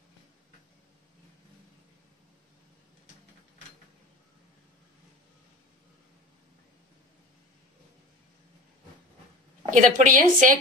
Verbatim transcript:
இத அப்படியே